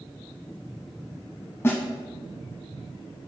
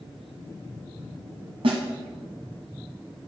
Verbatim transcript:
(no speech)